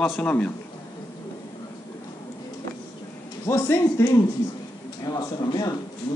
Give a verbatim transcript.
Relacionamento. Você entende relacionamento